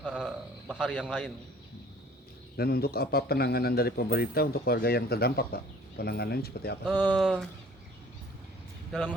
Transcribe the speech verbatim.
uh, bahari yang lain. Dan untuk apa penanganan dari pemerintah untuk warga yang terdampak, Pak? Penanganannya seperti apa? Uh, dalam